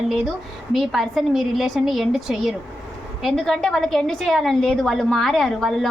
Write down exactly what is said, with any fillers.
లేదు, మీ పర్సన్ మీ రిలేషన్ని ఎండ్ చెయ్యరు. ఎందుకంటే వాళ్ళకి ఎండ్ చేయాలని లేదు, వాళ్ళు మారారు, వాళ్ళలో